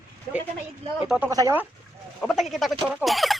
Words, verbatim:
Ito itong ka sa'yo? O ba't nakikita ko itsura ko?